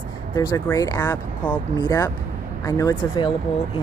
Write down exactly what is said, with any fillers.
There's a great app called Meetup. I know it's available in